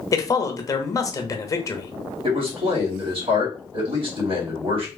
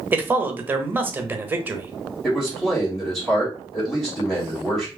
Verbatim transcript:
It followed that there must have been a victory. It was plain that his heart at least demanded worship.